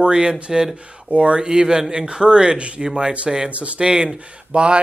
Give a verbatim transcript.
oriented or even encouraged, you might say, and sustained by